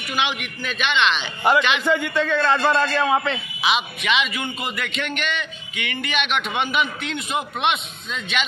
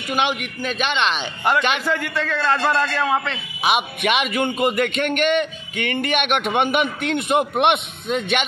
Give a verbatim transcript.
चुनाव जीतने जा रहा है। अरे कैसे जीतेंगे अगर आज बार आ गया वहाँ पे? आप चार जून को देखेंगे कि इंडिया गठबंधन तीन सौ प्लस से ज्यादा